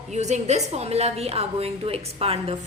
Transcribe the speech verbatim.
Using this formula, we are going to expand the